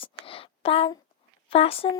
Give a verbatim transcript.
班发生